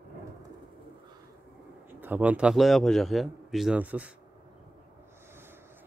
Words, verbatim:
Taban takla yapacak ya, vicdansız.